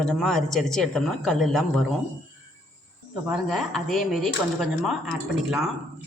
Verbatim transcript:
கொஞ்சமாக அரிச்சு அரிச்சு எடுத்தோம்னா கல் எல்லாம் வரும். இப்போ பாருங்கள், அதேமாரி கொஞ்சம் கொஞ்சமாக ஆட் பண்ணிக்கலாம்.